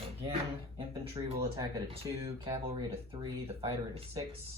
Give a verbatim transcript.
Again, infantry will attack at a two, cavalry at a three, the fighter at a six.